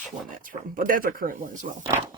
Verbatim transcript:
one that's from, but that's a current one as well.